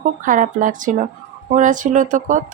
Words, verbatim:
খুব খারাপ লাগছিল। ওরা ছিল তো কত